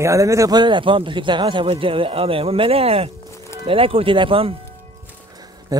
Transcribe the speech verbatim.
Et on ne mettra pas là la pomme, parce que ça rend, ça va dire. Ah ben, mets-la, mets-la à côté de la pomme. Mais